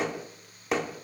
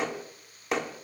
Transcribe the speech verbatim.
(no speech)